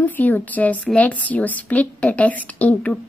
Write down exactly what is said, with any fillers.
Futures lets you split the text into